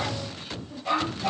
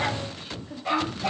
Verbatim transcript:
(no speech)